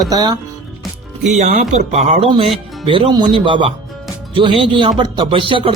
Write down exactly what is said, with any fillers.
बताया कि यहाँ पर पहाड़ों में भैरव मुनि बाबा जो हैं जो यहाँ पर तपस्या करते